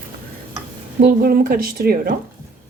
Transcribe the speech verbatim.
Bulgurumu karıştırıyorum.